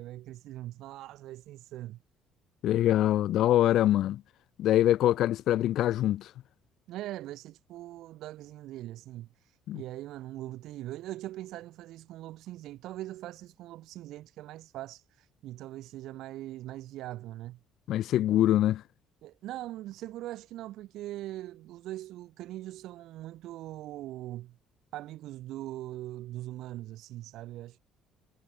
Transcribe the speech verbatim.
Vai crescer juntos. Nossa, vai ser insano. Legal, da hora, mano. Daí vai colocar eles pra brincar junto. É, vai ser tipo o dogzinho dele, assim. E aí, mano, um lobo terrível. Eu, eu tinha pensado em fazer isso com um lobo cinzento. Talvez eu faça isso com um lobo cinzento, que é mais fácil. E talvez seja mais, mais viável, né? Mais seguro, né? É, não, seguro eu acho que não, porque os dois o canídeos são muito amigos do, dos humanos, assim, sabe? Eu acho.